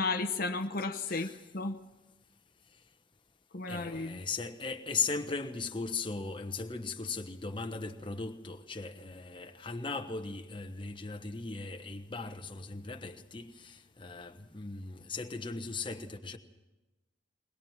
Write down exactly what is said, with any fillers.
Alice hanno ancora senso? Come la vedi? È, se- è- è sempre un discorso, è un, sempre un discorso di domanda del prodotto, cioè eh, a Napoli eh, le gelaterie e i bar sono sempre aperti, eh, mh, sette giorni su sette,